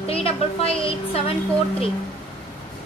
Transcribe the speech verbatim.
three five five eight seven four three.